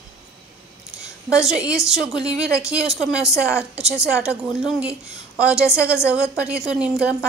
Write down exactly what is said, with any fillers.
बस जो ईस्ट जो घुली हुई रखी है उसको मैं उससे अच्छे से आटा गूंद लूँगी। और जैसे अगर ज़रूरत पड़ी तो नीम गर्म